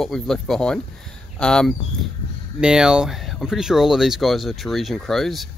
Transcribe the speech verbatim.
what we've left behind. Um, now, I'm pretty sure all of these guys are Teresian crows.